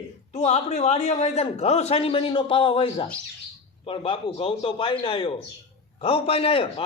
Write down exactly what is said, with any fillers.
તું આપણી વાડીએ વહી જા, ઘઉં સાની મની નો પાવા વહી જા. પણ બાપુ ઘઉં તો પાઈને આવ્યો. ઘઉં પાઈને આવ્યો?